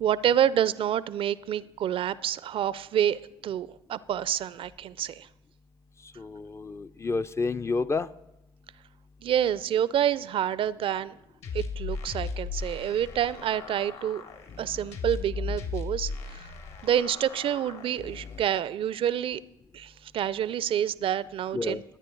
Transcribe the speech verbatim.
Whatever does not make me collapse halfway through a person, I can say. So you're saying yoga? Yes, yoga is harder than it looks, I can say. Every time I try to a simple beginner pose, the instructor would be us- ca- usually casually says that now Yes. gently